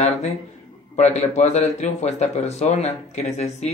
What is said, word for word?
para que le puedas dar el triunfo a esta persona que necesita